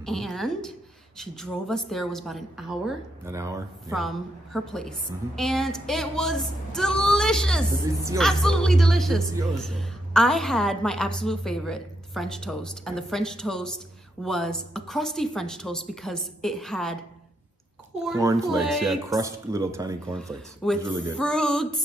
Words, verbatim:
And she drove us there. It was about an hour. An hour from yeah. her place, mm-hmm. and it was delicious. Delicioso. Absolutely delicious. Delicioso. I had my absolute favorite, French toast, and the French toast was a crusty French toast because it had corn, corn flakes. flakes. Yeah, crushed little tiny corn flakes. With really good. fruits